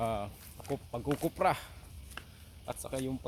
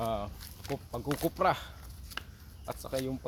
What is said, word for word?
uh, pagkukupra at saka yung